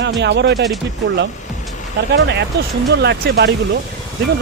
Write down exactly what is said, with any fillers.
আমি আবারও এটা রিপিট করলাম, তার কারণ এত সুন্দর লাগছে বাড়িগুলো। দেখুন